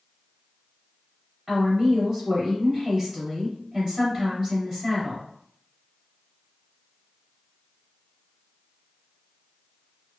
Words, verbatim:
Our meals were eaten hastily and sometimes in the saddle.